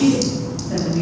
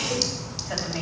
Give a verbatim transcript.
Satu